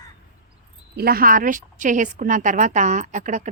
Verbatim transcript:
ఇలా హార్వెస్ట్ చేసుకున్న తర్వాత అక్కడక్కడ